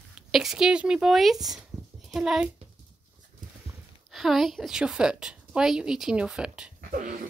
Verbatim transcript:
Excuse me, boys. Hello. Hi, that's your foot. Why are you eating your foot?